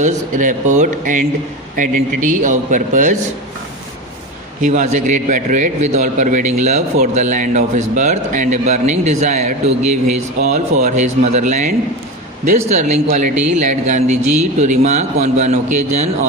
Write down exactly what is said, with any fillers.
Report and identity of purpose. He was a great patriot with all-pervading love for the land of his birth and a burning desire to give his all for his motherland. This sterling quality led Gandhiji to remark on one occasion